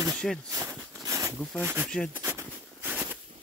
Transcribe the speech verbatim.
The sheds. Go find some sheds.